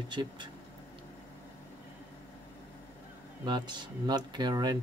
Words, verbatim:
chip, but not guaranteed.